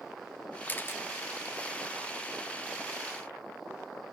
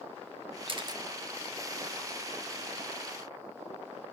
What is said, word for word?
(no speech)